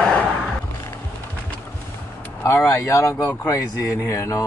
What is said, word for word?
All right, y'all don't go crazy in here, no?